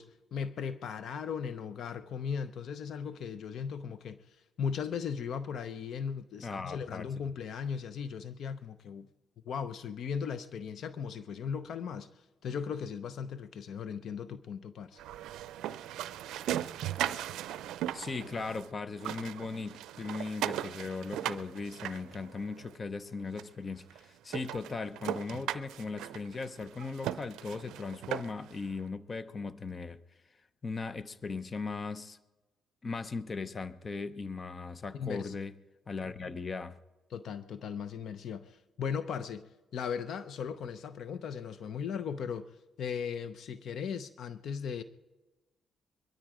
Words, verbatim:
me prepararon en hogar comida, entonces es algo que yo siento como que muchas veces yo iba por ahí, en, estábamos Ah, celebrando un parce. cumpleaños y así, yo sentía como que, wow, estoy viviendo la experiencia como si fuese un local más. Entonces yo creo que sí es bastante enriquecedor, entiendo tu punto, parce. Sí, claro, parce, eso es muy bonito, es muy enriquecedor lo que vos viste, me encanta mucho que hayas tenido esa experiencia. Sí, total, cuando uno tiene como la experiencia de estar con un local, todo se transforma y uno puede como tener una experiencia más, más interesante y más Inmersiva. acorde a la realidad. Total, total, más inmersiva. Bueno, parce, la verdad, solo con esta pregunta se nos fue muy largo, pero eh, si querés, antes de